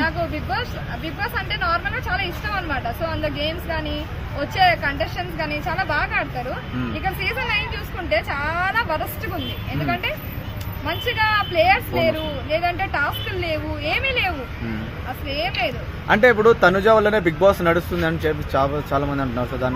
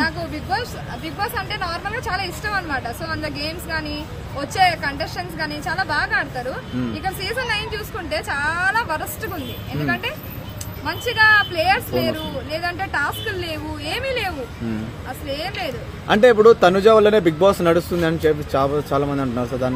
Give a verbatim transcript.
నాకు big boss big boss అంటే normal గా చాలా ఇష్టం అనమాట. సో అందులో గేమ్స్ గానీ వచ్చే కంటెస్టెంట్స్ గానీ చాలా బాగా ఆడతారు. ఇక సీజన్ నైన్ చూసుకుంటే చాలా వరస్ట్ గా ఉంది. ఎందుకంటే మంచిగా ప్లేయర్స్ లేరు, లేదంటే టాస్క్లు లేవు, ఏమీ లేవు, అసలు ఏం లేదు. అంటే ఇప్పుడు తనుజ వల్లనే బిగ్ బాస్ నడుస్తుంది అని చెప్పి చాలా మంది అంటున్నారు.